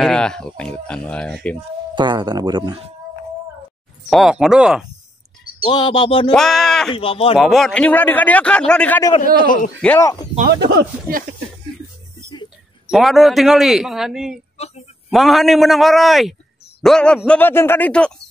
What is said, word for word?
Ah, oh kanyutan wae Kim. Tah, tanah beureup nah. Oh, ngodoh. Wah, babon. Wah, babon. Babon, ini ulah dikadiakan, ulah dikadiakan. Gelo. Waduh. Waduh tingali. Mang Hani. Mang Hani menang orai. Dua babatin kan itu.